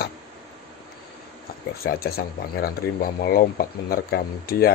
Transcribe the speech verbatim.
Tak bersaja sang pangeran rimba melompat menerkam dia